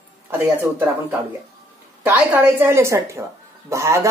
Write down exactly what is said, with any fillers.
आता याचं उत्तर आपण काढूया. काय काढायचं आहे लक्षात ठेवा. भागा